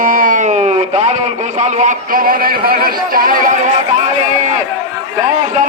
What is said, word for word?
দারুণ গোসাল ওয়াক কমনের বয়স চার বার ওয়াক আগে দশ